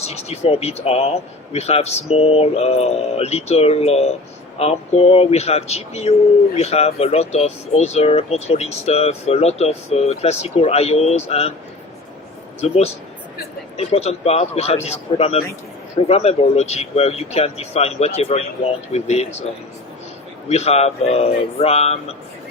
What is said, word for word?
sixty-four bit ARM, we have small uh, little uh, ARM core, we have G P U, we have a lot of other controlling stuff, a lot of uh, classical I Os, and the most important part, we have this programmable, programmable logic where you can define whatever you want with it. Um, we have uh, RAM,